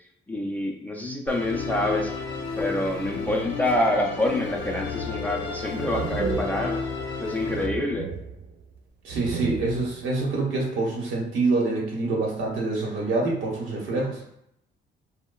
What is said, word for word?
Y no sé si también sabes, pero no importa la forma en la que lances un gato, siempre va a caer parado. Es increíble. Sí, sí, eso es, eso creo que es por su sentido del equilibrio bastante desarrollado y por sus reflejos.